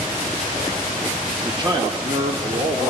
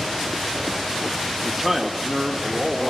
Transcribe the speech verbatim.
You try to nerve roll.